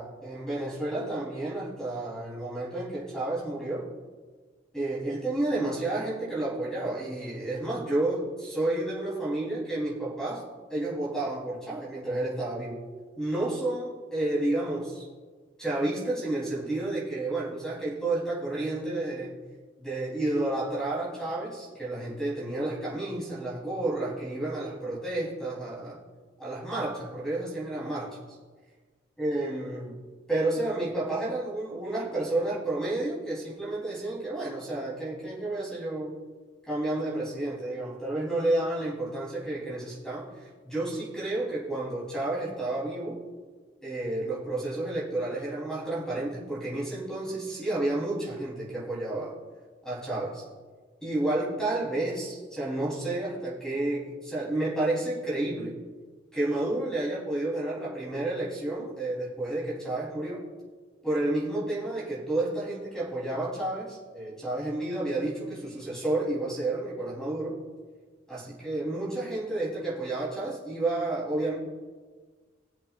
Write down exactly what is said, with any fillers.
En Venezuela también, hasta el momento en que Chávez murió, eh, él tenía demasiada gente que lo apoyaba. Y es más, yo soy de una familia que mis papás, ellos votaban por Chávez mientras él estaba vivo. No son, eh, digamos, chavistas en el sentido de que, bueno, tú sabes que hay toda esta corriente de, de idolatrar a Chávez, que la gente tenía las camisas, las gorras, que iban a las protestas, a, a las marchas, porque ellos hacían eran marchas. Eh, pero, o sea, mis papás eran un- unas personas promedio que simplemente decían que, bueno, o sea, ¿qué, qué, qué voy a hacer yo cambiando de presidente? Digamos, tal vez no le daban la importancia que, que necesitaban. Yo sí creo que cuando Chávez estaba vivo, eh, los procesos electorales eran más transparentes porque en ese entonces sí había mucha gente que apoyaba a Chávez. Igual tal vez, o sea, no sé hasta qué, o sea, me parece creíble que Maduro le haya podido ganar la primera elección eh, después de que Chávez murió, por el mismo tema de que toda esta gente que apoyaba a Chávez, eh, Chávez en vida había dicho que su sucesor iba a ser Nicolás Maduro, así que mucha gente de esta que apoyaba a Chávez iba, obviamente,